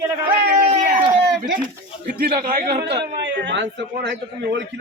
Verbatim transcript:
किती काय करता माणसं कोण आहे तर तुम्ही ओळखी